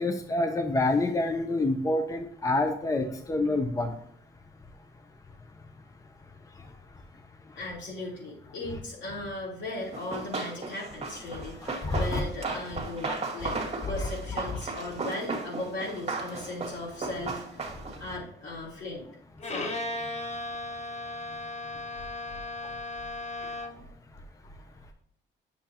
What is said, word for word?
just as a valid and important as the external one. Absolutely. It's uh, where all the magic happens, really. Where uh, you like perceptions or val- our values, our sense of self are uh, flamed, formed.